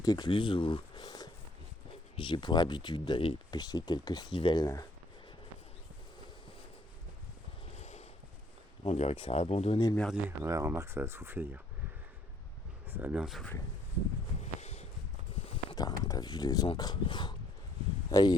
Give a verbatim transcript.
écluses où j'ai pour habitude d'aller pêcher quelques civelles. On dirait que ça a abandonné le merdier. Ouais, remarque, ça a soufflé hier. Ça a bien soufflé. Putain, t'as vu les encres. Allez.